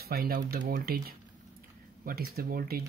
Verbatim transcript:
find out the voltage. What is the voltage?